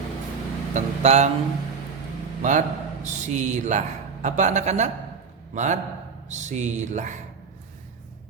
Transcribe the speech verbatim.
tentang mad silah. Apa anak-anak? Mad silah.